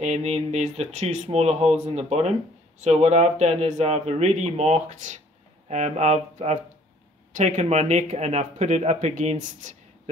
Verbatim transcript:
and then there's the two smaller holes in the bottom. So what I've done is I've already marked, um, I've, I've taken my neck and I've put it up against